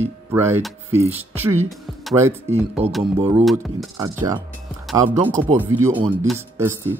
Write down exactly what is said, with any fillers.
Pride Phase three right in Ogombo Road in Ajah. I've done a couple of videos on this estate.